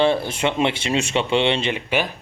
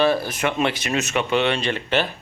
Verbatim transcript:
Su yapmak için üst kapağı öncelikle